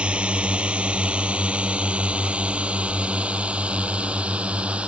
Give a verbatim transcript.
(no speech)